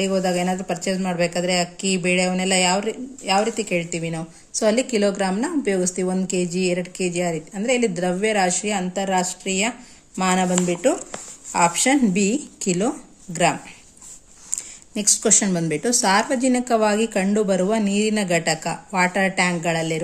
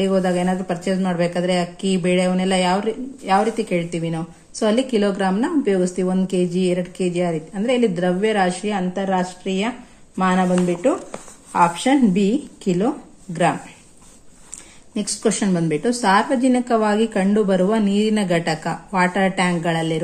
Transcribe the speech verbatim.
ಹೋದಾಗ ಏನಾದ್ರೂ ಪರ್ಚೇಸ್ ಮಾಡಬೇಕಾದ್ರೆ ಅಕ್ಕಿ ಬೇಳೆ ಅವನ್ನೆಲ್ಲ ಯಾವ ಯಾವ ರೀತಿ ಕೇಳ್ತೀವಿ ನಾವು. ಸೊ ಅಲ್ಲಿ ಕಿಲೋಗ್ರಾಮ್ನ ಉಪಯೋಗಿಸ್ತೀವಿ. ಒಂದು ಕೆಜಿ ಎರಡು ಕೆಜಿ ಆ ರೀತಿ. ಅಂದ್ರೆ ಇಲ್ಲಿ ದ್ರವ್ಯ ರಾಶಿಯ ಅಂತಾರಾಷ್ಟ್ರೀಯ ಮಾನ ಬಂದ್ಬಿಟ್ಟು option B kilogram. Next question ಬಂದ್ಬಿಟ್ಟು ಸಾರ್ವಜನಿಕವಾಗಿ ಕಂಡು ಬರುವ ನೀರಿನ ಘಟಕ ವಾಟರ್ ಟ್ಯಾಂಕ್ ಗಳಲ್ಲಿ